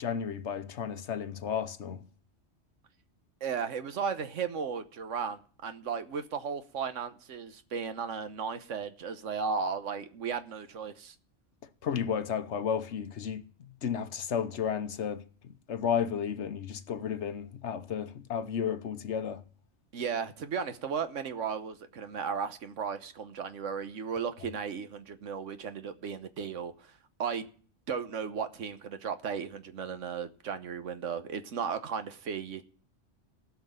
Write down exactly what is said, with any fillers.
January by trying to sell him to Arsenal. Yeah, it was either him or Duran, and like with the whole finances being on a knife edge as they are, like we had no choice. Probably worked out quite well for you because you didn't have to sell Duran to a rival even. You just got rid of him out of the out of Europe altogether. Yeah, to be honest, there weren't many rivals that could have met our asking price come January. You were looking at eight hundred mil, which ended up being the deal. I don't know what team could have dropped eight hundred mil in a January window. It's not a kind of fee you